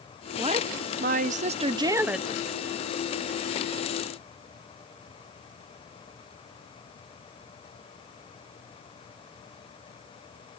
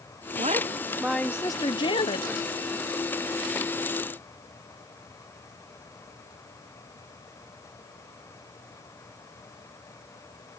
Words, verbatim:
What? My sister Janet.